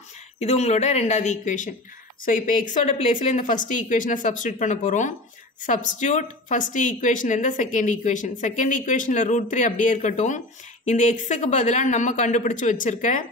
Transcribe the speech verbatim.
இது உங்களோட ரெண்டாவது ஈக்குவேஷன். ஸோ இப்போ எக்ஸோட பிளேஸில் இந்த ஃபஸ்ட் ஈக்குவேஷனை சப்ஸ்டியூட் பண்ண போகிறோம். சப்ஸ்டியூட் ஃபஸ்ட் ஈக்குவேஷன் இந்த செகண்ட் ஈக்குவேஷன். செகண்ட் ஈக்குவேஷனில் ரூட் த்ரீ அப்படியே இருக்கட்டும். இந்த எக்ஸுக்கு பதிலாக நம்ம கண்டுபிடிச்சி வச்சுருக்க